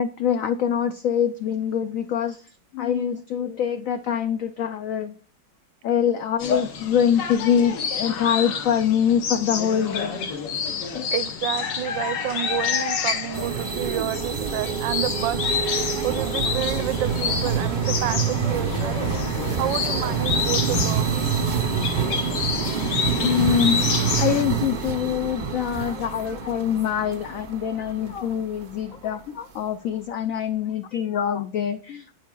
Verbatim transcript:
That way, I cannot say it's been good because I used to take the time to travel. Well, always going to be uh, tight for me for the whole day. Exactly right. From going and coming, it would be really stress, and the bus would be filled with the people. I mean, the passengers, right? How would you manage both the work? Mm, I used to tra- travel for a mile and then I need to visit the office and I need to work there.